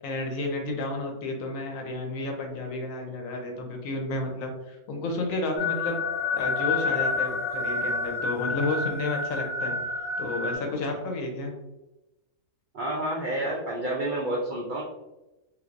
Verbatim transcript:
Energy energy down होती है तो मैं हरियाणवी या पंजाबी गाना लगा देता हूँ, क्योंकि उनमें मतलब उनको सुन के काफी मतलब अ, जोश आ जाता है शरीर के अंदर, तो मतलब वो सुनने में अच्छा लगता है। तो ऐसा कुछ आपका भी है क्या? हाँ हाँ है यार, पंजाबी में बहुत सुनता हूँ।